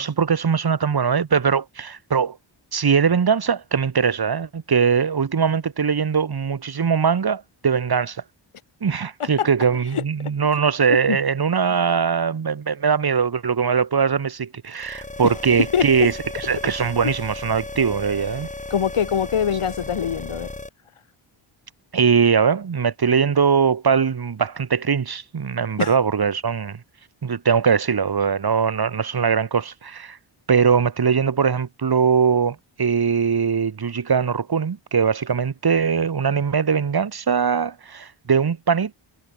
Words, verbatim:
sé por qué eso me suena tan bueno, ¿eh? Pe- Pero, pero si es de venganza, que me interesa, ¿eh? Que últimamente estoy leyendo muchísimo manga de venganza. Que, que- que, mm, no, no sé, en una me, me- me da miedo lo que me lo pueda hacer mi psique, porque que, es- que, es- que son buenísimos, son adictivos ella, ¿eh? ¿Cómo qué? ¿Cómo qué de venganza estás leyendo? A ver. Y a ver, me estoy leyendo pal bastante cringe, en verdad, porque son, tengo que decirlo, eh, no, no, no son la gran cosa. Pero me estoy leyendo, por ejemplo, eh, Yujika no Rokunin, que básicamente un anime de venganza de un panita